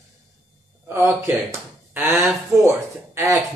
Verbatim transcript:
Okay, and fourth, acne.